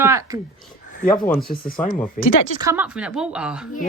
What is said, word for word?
Like... The other one's just the same, I think. Did that just come up from that water? Yeah.